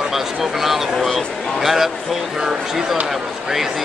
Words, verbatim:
about smoking olive oil. Got up, told her. She thought I was crazy.